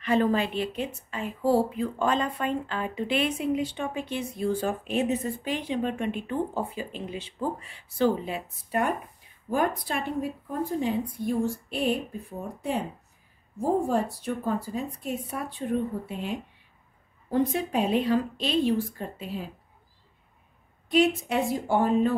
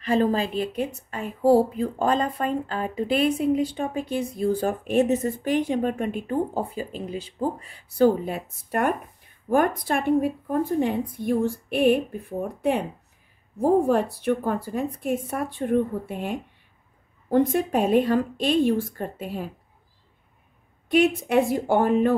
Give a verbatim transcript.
Hello my dear kids, I hope you all are fine. Uh, today's English topic is use of a. This is page number twenty-two of your English book. So let's start. Words starting with consonants use a before them. वो words जो consonants के साथ शुरू होते हैं उनसे पहले हम a use करते हैं. Kids, as you all know,